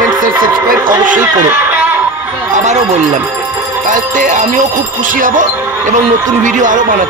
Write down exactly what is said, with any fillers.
subscribe অবশ্যই করো, আবারও বললাম, তাতে আমিও খুব খুশি হব এবং নতুন ভিডিও আরও বানাতে